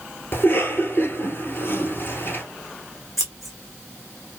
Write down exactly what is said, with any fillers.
(no speech)